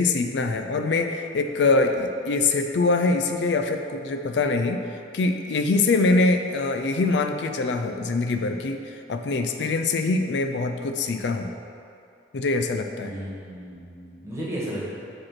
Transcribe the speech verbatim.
सीखना है। और मैं एक ये सेट हुआ है इसीलिए या फिर मुझे पता नहीं कि यही से मैंने यही मान के चला हूँ ज़िंदगी भर की अपने एक्सपीरियंस से ही मैं बहुत कुछ सीखा हूँ, मुझे ऐसा लगता है। मुझे भी ऐसा लगता है।